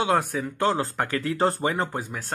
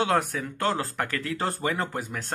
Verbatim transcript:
todos en todos los paquetitos, bueno, pues me